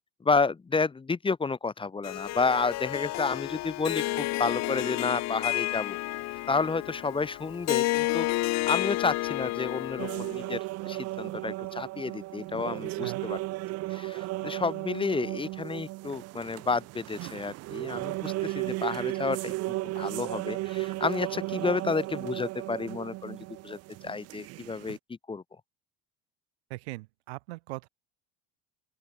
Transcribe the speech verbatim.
বা দে দ্বিতীয় কোনো কথা বলে না। বা আ দেখা গেছে আমি যদি বলি খুব ভালো করে যে, "না পাহাড়েই যাবো।" তাহলে হয়তো সবাই শুনবে। কিন্তু আমিও চাচ্ছি না যে অন্যের উপর নিজের সিদ্ধান্তটা একটু চাপিয়ে দিতে। এটাও আমি আচ্ছা। বুঝতে পারতেছি। তো সব মিলিয়ে এইখানেই একটু মানে বাদ বেঁধেছে আরকি। আমি বুঝতেছি যে পাহাড়ে যাওয়াটাই কিন্তু ভালো হবে। আমি আচ্ছা কিভাবে তাদেরকে বুঝাতে পারি? মনে করেন যদি বুঝাতে চাই যে কিভাবে কি করব? দেখেন, আপনার কথা